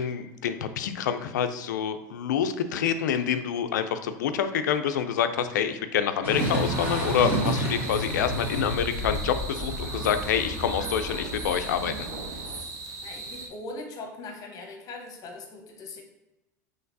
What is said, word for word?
hm, den Papierkram quasi so losgetreten, indem du einfach zur Botschaft gegangen bist und gesagt hast: „Hey, ich würde gerne nach Amerika auswandern“, oder hast du dir quasi erst mal in Amerika 'n Job gesucht und gesagt: „Hey, ich komme aus Deutschland, ich will bei euch arbeiten?“ Na, ich bin ohne Job nach Amerika, das war das Gute, dass